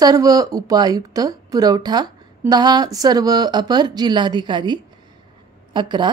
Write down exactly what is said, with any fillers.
सर्व उपायुक्त पुरवठा, दहा सर्व अपर जिल्हाधिकारी, अकरा